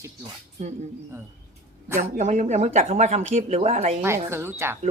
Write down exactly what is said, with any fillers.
คลิปอยู่อ่ะอืมอืมเออยังยังไม่ยังไม่รู้จักคำว่าทำคลิปหรือว่าอะไรไม่เคยรู้จัก